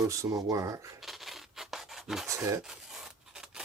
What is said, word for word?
some of work on the tip.